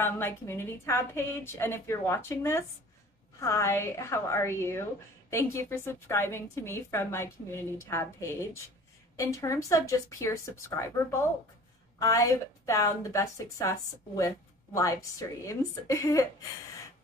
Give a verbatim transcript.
um, my community tab page. And if you're watching this, hi, how are you? Thank you for subscribing to me from my community tab page. In terms of just pure subscriber bulk, I've found the best success with live streams.